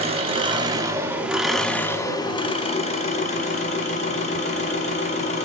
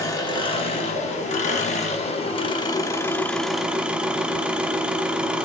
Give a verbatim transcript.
(no speech)